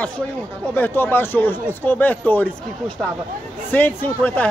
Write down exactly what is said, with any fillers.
Baixou, o cobertor baixou, os, os cobertores que custavam cento e cinquenta reais.